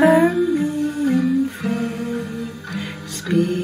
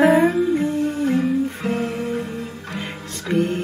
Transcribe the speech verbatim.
Burn me in faith, speak.